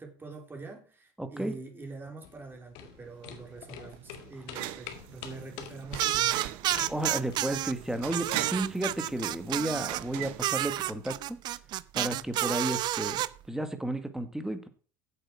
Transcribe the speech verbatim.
te puedo apoyar Ok, y, y le damos para adelante, pero lo resolvemos y le, pues, le recuperamos su dinero. órale pues, Cristian. Oye, pues sí, fíjate que voy a, voy a pasarle tu contacto para que por ahí este, pues ya se comunique contigo y